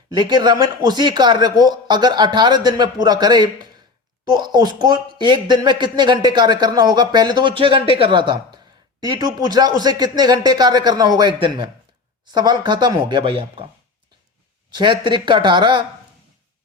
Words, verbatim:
लेकिन रमन उसी कार्य को अगर अठारह दिन में पूरा करे तो उसको एक दिन में कितने घंटे कार्य करना होगा? पहले तो वो छह घंटे कर रहा था, टी टू पूछ रहा उसे कितने घंटे कार्य करना होगा एक दिन में। सवाल खत्म हो गया भाई आपका। छह त्रिक का अठारह,